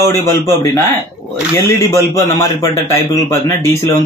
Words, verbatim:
bulb அப்படின்னா LED bulb அந்த மாதிரிப்பட்ட டைப்புகள் பாத்தீங்கன்னா டிசில வந்து